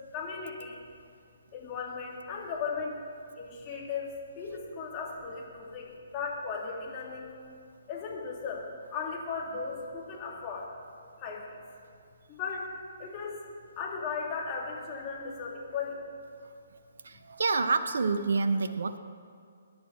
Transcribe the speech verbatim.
Community involvement and government initiatives, these schools are slowly proving that quality learning isn't reserved only for those who can afford high fees. But it is at right that every children deserve equally. Yeah, absolutely. And like what